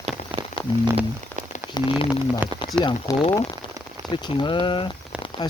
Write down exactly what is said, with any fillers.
음, 빔 맞지 않고 체킹을 할